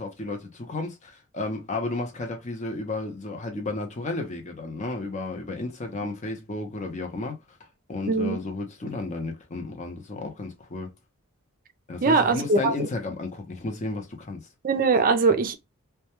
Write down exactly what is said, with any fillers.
auf die Leute zukommst. Ähm, aber du machst Kaltakquise über so halt über naturelle Wege dann, ne? Über, über Instagram, Facebook oder wie auch immer. Und äh, Mhm. so holst du dann deine Kunden ran. Das ist doch auch ganz cool. Ja, das heißt, Ja, ich also muss dein ja. Instagram angucken. Ich muss sehen, was du kannst. Nö, nö, also ich,